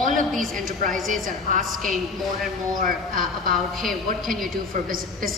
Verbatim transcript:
All of these enterprises are asking more and more uh, about, hey, what can you do for business?